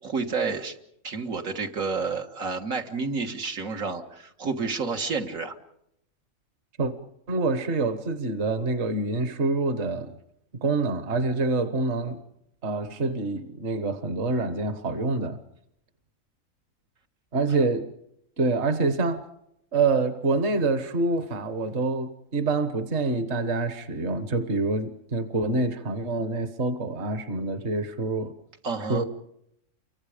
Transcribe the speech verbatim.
会在苹果的这个呃 Mac Mini 使用上会不会受到限制啊？苹果是有自己的那个语音输入的功能，而且这个功能呃是比那个很多软件好用的，而且对，而且像呃国内的输入法我都一般不建议大家使用，就比如那国内常用的那搜狗啊什么的这些输入输入。嗯哼。